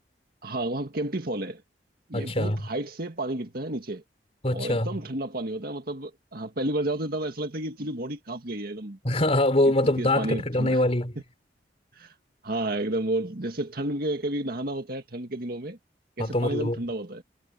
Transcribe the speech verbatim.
हाँ, वहाँ पे केम्प्टी फॉल है। ये अच्छा। बहुत हाइट से पानी गिरता है नीचे, और अच्छा। एकदम ठंडा पानी होता है, मतलब हाँ, पहली बार जाओ तो एकदम ऐसा लगता है कि पूरी बॉडी कांप गई है एकदम। हाँ, वो इतनी मतलब तेज दांत पानी है, खटखटाने ठंडा। वाली। हाँ एकदम, वो जैसे ठंड के कभी नहाना होता है ठंड के दिनों में, हाँ कैसे तो पानी एकदम मतलब ठंडा होता है।